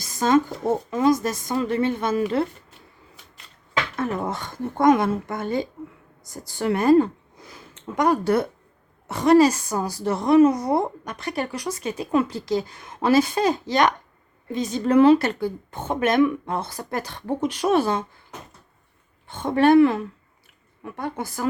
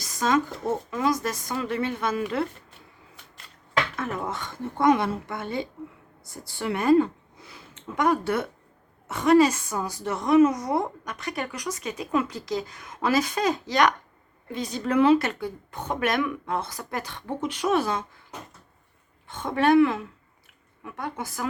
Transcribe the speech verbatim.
cinq au onze décembre deux mille vingt-deux. Alors, de quoi on va nous parler cette semaine? On parle de renaissance, de renouveau après quelque chose qui a été compliqué. En effet, il y a visiblement quelques problèmes. Alors, ça peut être beaucoup de choses. Hein. Problèmes, on parle concernant